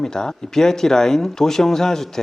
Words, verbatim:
이 비아이티 라인 도시형 생활주택